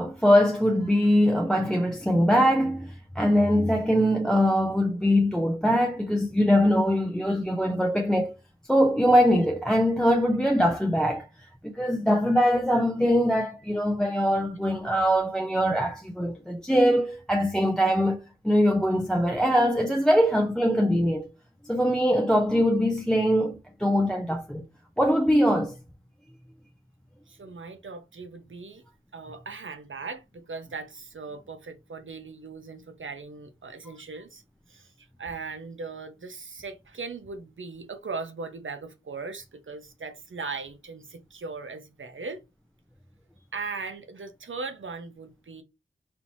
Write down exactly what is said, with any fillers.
First would be uh, my favorite sling bag, and then second uh, would be tote bag because you never know you you're, you're going for a picnic, so you might need it. And third would be a duffel bag because duffel bag is something that you know when you're going out, when you're actually going to the gym, at the same time you know you're going somewhere else. It is very helpful and convenient. So for me, top three would be sling, tote, and duffel. What would be yours? So my top three would be uh, a handbag because that's uh, perfect for daily use and for carrying uh, essentials. And uh, the second would be a crossbody bag, of course, because that's light and secure as well. And the third one would be